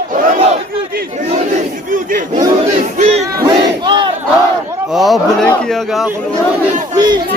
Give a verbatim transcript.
Oh, boleh kiaga.